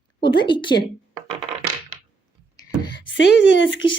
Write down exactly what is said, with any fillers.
Bu da iki. Sevdiğiniz kişi